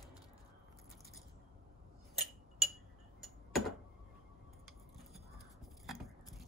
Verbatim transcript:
(no speech)